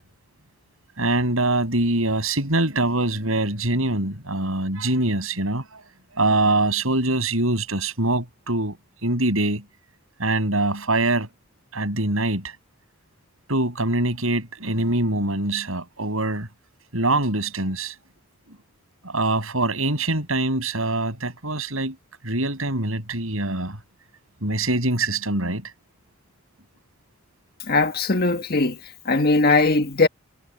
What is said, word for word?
And uh, the uh, signal towers were genuine uh, genius. You know, uh, soldiers used uh, smoke to in the day and uh, fire at the night to communicate enemy movements uh, over long distance. Uh, for ancient times, uh, that was like real-time military uh, messaging system, right? Absolutely. I mean, I